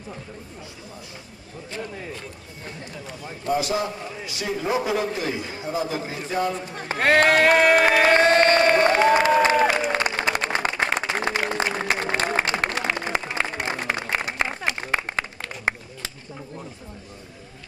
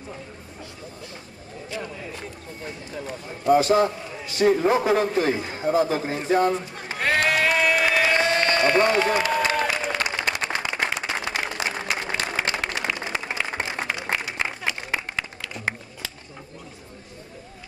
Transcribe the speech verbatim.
Așa, și locul întâi, Radu Grințean. Aplauze.